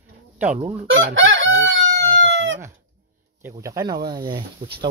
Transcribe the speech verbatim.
cho lún làm thịt cái cái nó nè cái củ chặt cái nó vậy củ chặt